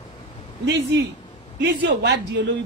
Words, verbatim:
Lizzy Lizzy ò wá di olórí